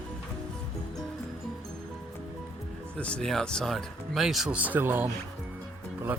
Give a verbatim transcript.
This is the outside. Macel's still on, but I